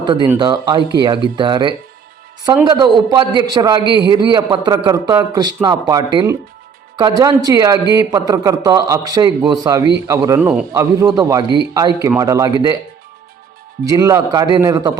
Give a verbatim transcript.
ಮತದಿಂದ ಆಯ್ಕೆಯಾಗಿದ್ದಾರೆ. ಸಂಘದ ಉಪಾಧ್ಯಕ್ಷರಾಗಿ ಹಿರಿಯ ಪತ್ರಕರ್ತ ಕೃಷ್ಣ ಪಾಟೀಲ್, ಖಜಾಂಚಿಯಾಗಿ ಪತ್ರಕರ್ತ ಅಕ್ಷಯ್ ಗೋಸಾವಿ ಅವರನ್ನು ಅವಿರೋಧವಾಗಿ ಆಯ್ಕೆ ಮಾಡಲಾಗಿದೆ. ಜಿಲ್ಲಾ ಕಾರ್ಯನಿರತ